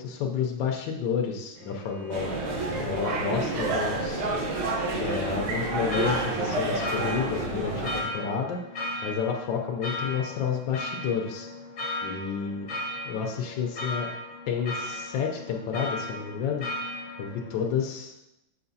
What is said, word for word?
sobre os bastidores da Fórmula um. Ela mostra é, alguns momentos assim, das corridas durante a temporada, mas ela foca muito em mostrar os bastidores. E eu assisti assim, tem sete temporadas, se eu não me engano, eu vi todas